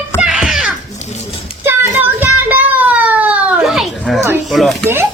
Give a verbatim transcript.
চাঁদো চাঁদো হ্যাঁ বলো